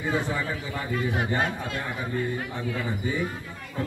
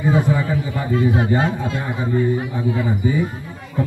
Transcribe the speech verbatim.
Kita serahkan ke Pak Didi saja apa yang akan dilakukan nanti.